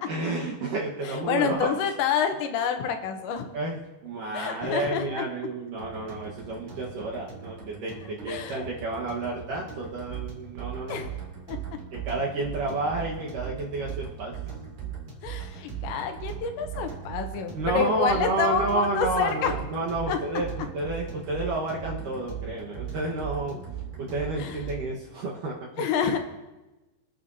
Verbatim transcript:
Bueno, entonces estaba destinado al fracaso. Ay, madre mía, no, no, no, eso son muchas horas. ¿No? ¿De, de, de, qué, ¿De qué van a hablar tanto? No, no, no. Que cada quien trabaja y que cada quien tenga su espacio. Cada quien tiene su espacio, no, pero igual no, estamos no, juntos no, cerca. No, no, ustedes, ustedes, ustedes lo abarcan todo, créeme. Ustedes no, ustedes no entienden eso.